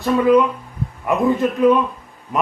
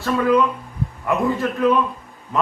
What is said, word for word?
వృక్షములు, అగురు చెట్లు,